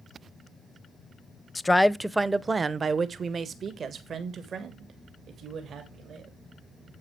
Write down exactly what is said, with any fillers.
Strive to find a plan by which we may speak as friend to friend, if you would have me live.